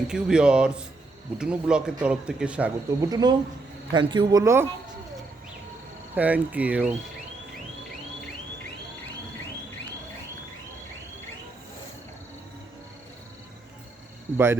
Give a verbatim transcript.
Thank you viewers, বুটুনু ব্লকের তরফ থেকে স্বাগত। বুটুনু থ্যাংক ইউ বলো। Thank you. বাইরে